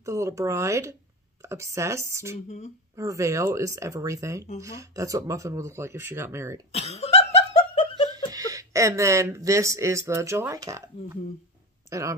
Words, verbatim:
the little bride, obsessed. Mm-hmm. Her veil is everything. Mm-hmm. That's what Muffin would look like if she got married. And then this is the July cat. Mm-hmm. And I'm